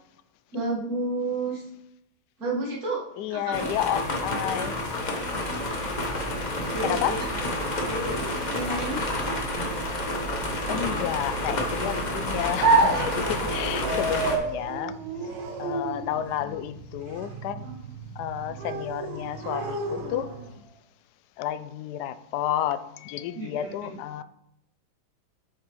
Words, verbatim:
Bagus. Bagus itu Iya, Kakak dia offline. Kenapa? Ceritanya? Oh enggak, nah itu dia lucunya. Sebenarnya, eee, tahun lalu itu kan, eee, seniornya suamiku tuh lagi repot. Jadi dia tuh, Mhm. eee